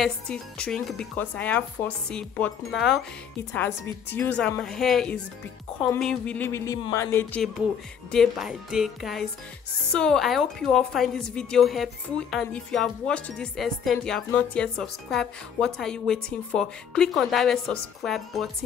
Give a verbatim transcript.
thirsty drink because I have four C, but now it has reduced and my hair is becoming really really manageable day by day, guys. So I hope you all find this video helpful, and if you have watched to this extent, you have not yet subscribed, what are you waiting for? Click on that red subscribe button